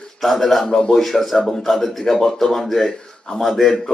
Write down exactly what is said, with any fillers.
তাদের আমরা বৈশাখ এবং তাদের থেকে বর্তমান যে আমাদের